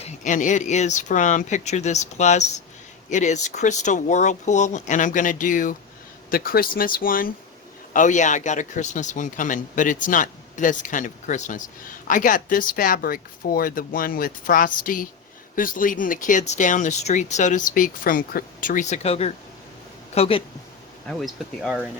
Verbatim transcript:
and it is from Picture This Plus. It is Crystal Whirlpool, and I'm going to do the Christmas one. Oh yeah, I got a Christmas one coming, but it's not this kind of Christmas. I got this fabric for the one with Frosty, who's leading the kids down the street, so to speak, from Teresa Kogut. Kogut? I always put the R in it.